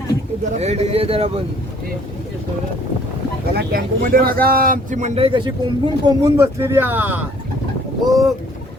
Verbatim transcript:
त्याला टेम्पो मध्ये बघा आमची मंडळी कशी कोंबून कोंबून बसलेली. हो